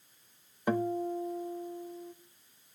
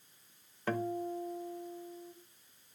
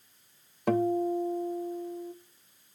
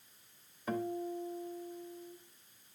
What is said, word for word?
(no speech)